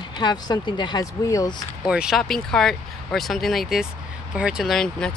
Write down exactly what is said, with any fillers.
have something that has wheels or a shopping cart or something like this for her to learn not